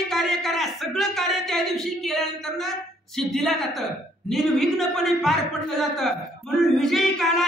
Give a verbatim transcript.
कार्य करा, सगळं कार्य त्या दिवशी केल्यानंतर ना सिद्धीला जातं, निर्विघ्नपणे पार पडलं जातं. म्हणून विजयी काला